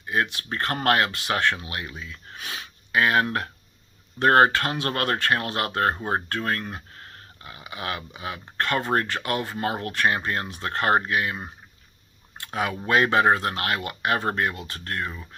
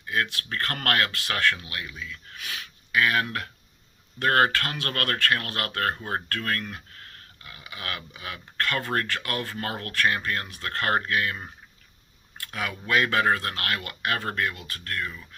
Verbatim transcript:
It's become my obsession lately. And there are tons of other channels out there who are doing uh, uh, uh, coverage of Marvel Champions, the card game, uh, way better than I will ever be able to do.